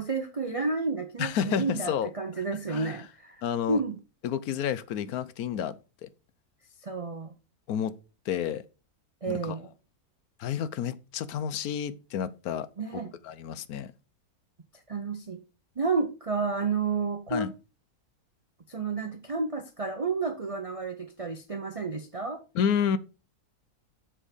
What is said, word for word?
制服いらないんだ、着なくていいんだってそ感じですよね。う。あの、うん。動きづらい服で行かなくていいんだってそ思って、う。なんか、ええ大学めっちゃ楽しいってなった覚ね、えがありますね。めっちゃ楽しい。なんか、あの、はい。こう、その、なんて、キャンパスから音楽が流れてきたりしてませんでした？うーん。